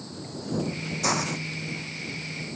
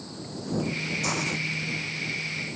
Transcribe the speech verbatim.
(no speech)